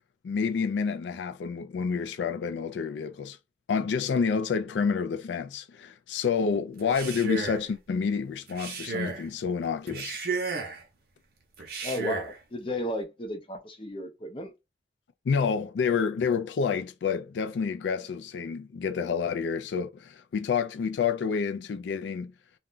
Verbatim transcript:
maybe a minute and a half when when we were surrounded by military vehicles on just on the outside perimeter of the fence. So why would there sure. be such an immediate response for sure. something so innocuous? For sure. For sure. Oh, wow. Did they like? Did they confiscate your equipment? No, they were they were polite, but definitely aggressive, saying "Get the hell out of here." So we talked we talked our way into getting